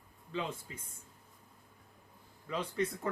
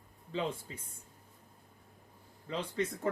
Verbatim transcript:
blouse piece blouse piece